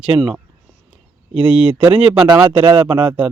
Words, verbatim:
வச்சிடணும். இது தெரிஞ்சு பண்ணுறாங்களா தெரியாத பண்ணுறாங்களா தெரியல.